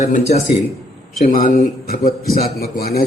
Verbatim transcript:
मंचासीन श्रीमान भगवत प्रसाद मकवाना